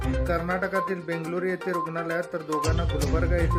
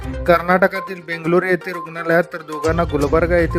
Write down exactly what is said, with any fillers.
कर्नाटकातील बेंगळुरू येथे रुग्णालयात तर दोघांना गुलबर्गा येथे